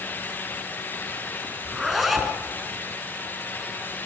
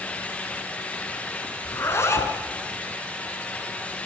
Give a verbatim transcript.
(no speech)